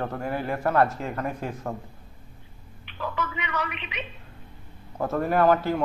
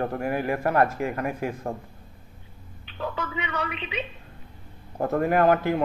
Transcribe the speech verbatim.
যতদিনের lesson আজকে এখানে শেষ সব। কতদিনের বল দেখি তুই? কতদিনে আমার ঠিক